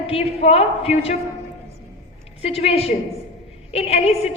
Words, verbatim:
keep for future situations. In any situation